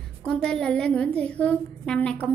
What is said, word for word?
Con tên là Lê Nguyễn Thị Hương, năm nay con